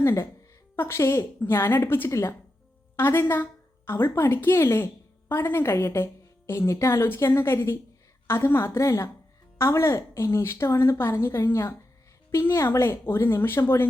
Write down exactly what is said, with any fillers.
ുന്നുണ്ട്. പക്ഷേ ഞാൻ അടുപ്പിച്ചിട്ടില്ല. അതെന്താ? അവൾ പഠിക്കുകയല്ലേ, പഠനം കഴിയട്ടെ എന്നിട്ട് ആലോചിക്കാമെന്ന് കരുതി. അത് മാത്രമല്ല, അവൾ എന്നെ ഇഷ്ടമാണെന്ന് പറഞ്ഞു കഴിഞ്ഞാൽ പിന്നെ അവളെ ഒരു നിമിഷം പോലും